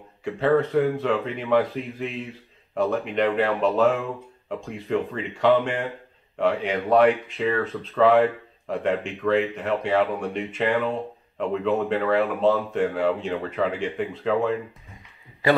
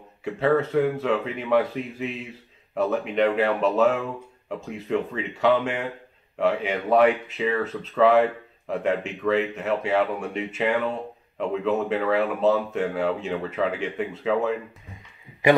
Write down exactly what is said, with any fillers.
comparisons of any of my C Zs, uh, let me know down below. Uh, please feel free to comment uh, and like, share, subscribe. Uh, that'd be great to help me out on the new channel. Uh, we've only been around a month, and uh, you know, we're trying to get things going.